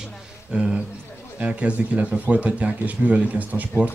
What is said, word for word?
elkezdik, illetve folytatják és művelik ezt a sportot.